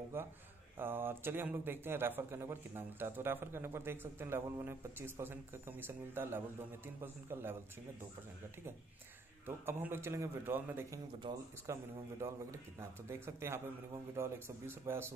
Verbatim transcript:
होगा। और चलिए हम लोग देखते हैं रेफर करने पर कितना मिलता है। तो रेफर करने पर देख सकते हैं लेवल वन में पच्चीस परसेंट का कमीशन मिलता है, लेवल दो में तीन परसेंट का, लेवल थ्री में दो परसेंट का। ठीक है, तो अब हम लोग चलेंगे विड्रॉल में, देखेंगे विड्रॉल इसका मिनिमम विड्रॉल वगैरह कितना है। तो देख सकते हैं यहाँ पे मिनिमम विड्रॉल एक सौ बीस रुपया